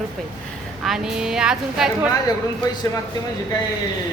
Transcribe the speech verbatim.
रुपये आणि अजून काय थोडं माझ्याकडून पैसे मागते म्हणजे काय